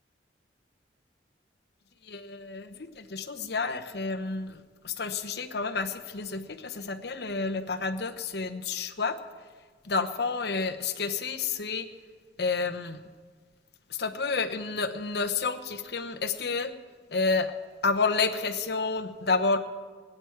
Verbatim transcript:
J'ai euh, vu quelque chose hier. Euh, c'est un sujet quand même assez philosophique, là, ça s'appelle euh, le paradoxe euh, du choix. Dans le fond, euh, ce que c'est, c'est euh, c'est un peu une, une notion qui exprime est-ce que euh, avoir l'impression d'avoir